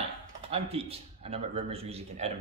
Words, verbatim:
I'm Pete, and I'm at Rimmers Music in Edinburgh.